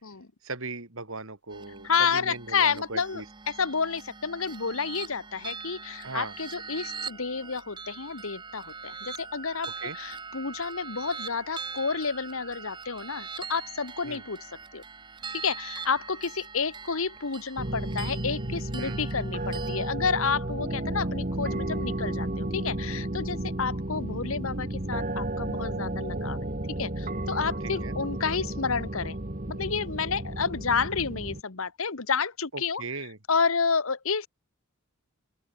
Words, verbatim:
हुँ। सभी भगवानों को, सभी हाँ, मेन रखा है, भगवानों को मतलब एटलीस्ट। ऐसा बोल नहीं सकते, मगर बोला ये जाता है कि हाँ, आपके जो इष्ट देव या होते हैं या देवता होते हैं, जैसे अगर आप ओके। पूजा में बहुत ज़्यादा कोर लेवल में अगर जाते हो ना, तो आप सबको नहीं हुँ, पूज सकते हो, ठीक है? आपको किसी एक को ही पूजना पड़ता है, एक की स्मृति हुँ, करनी पड़ती है, अगर आप वो कहते हैं ना अपनी खोज में जब निकल जाते हो, ठीक है? तो जैसे आपको भोले बाबा के साथ आपका बहुत ज़्यादा लगाव है, ठीक है? तो आप ठीक है, सिर्फ़ उनका ही स्मरण करें। मतलब ये मैंने अब जान रही हूँ मैं ये सब बातें, जान चुकी हूँ। ओके। और अ, इस